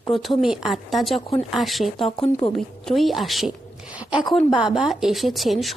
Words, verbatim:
প্রথমে আত্মা যখন আসে তখন পবিত্রই আসে। এখন বাবা এসেছেন